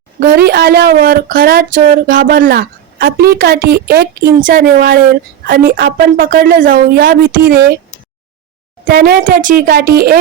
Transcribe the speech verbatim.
घरी आल्यावर खरा चोर घाबरला. आपली काठी एक इंचाने वाढेल आणि आपण पकडले जाऊ या भीतीने त्याने त्याची काठी एक